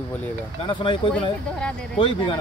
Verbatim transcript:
बोलिएगा। गाना सुनाइए, कोई सुनाइए, कोई भी गाना।